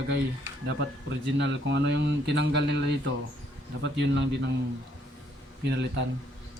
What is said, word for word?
Dapat original, kung ano yung tinanggal nila dito, dapat yun lang din ang pinalitan.